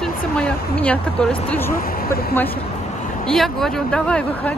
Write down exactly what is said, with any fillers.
Моя, меня, которая стрижет, парикмахер. И я говорю, давай, выходи.